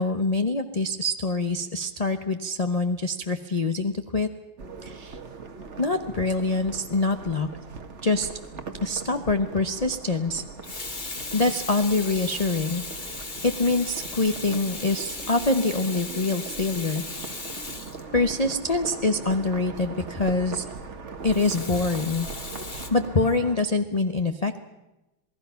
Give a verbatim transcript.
Many of these stories start with someone just refusing to quit. Not brilliance, not luck, just a stubborn persistence. That's oddly reassuring. It means quitting is often the only real failure. Persistence is underrated because it is boring. But boring doesn't mean ineffective.